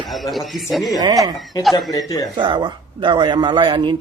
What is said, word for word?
Hakisini. Eh, chakletea. Sawa. Dawa ya malaya ni